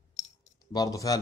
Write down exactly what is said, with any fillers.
برضه فعلا